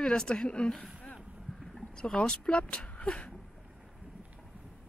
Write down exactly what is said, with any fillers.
Wie das da hinten so rausploppt.